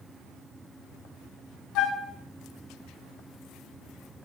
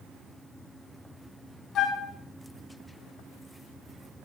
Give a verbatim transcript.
(no speech)